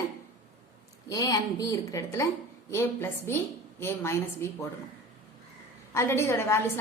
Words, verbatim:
A and B இருக்கிற இடத்துல A plus B, A minus B போடணும். ஆல்ரெடி இதோட வேல்யூஸ்